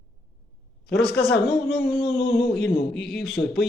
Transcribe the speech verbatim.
Розказав, ну, ну, ну, ну, ну, і ну, і, і все,